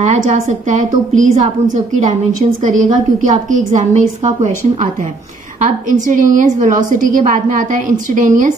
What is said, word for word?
आया जा सकता है, तो प्लीज आप उन सब की डायमेंशंस करिएगा क्योंकि आपके एग्जाम में इसका क्वेश्चन आता है। अब इंस्टेंटेनियस वेलोसिटी के बाद में आता है इंस्टेंटेनियस